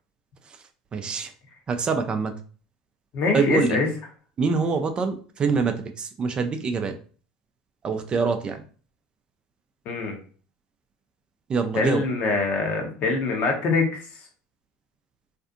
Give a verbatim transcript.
ماشي، هكسبك عامة. طيب ماشي، قول اسأل لي، اسأل. مين هو بطل فيلم ماتريكس؟ مش هديك إجابات أو اختيارات يعني. مم. يلا جاوب. فيلم آه، فيلم ماتريكس.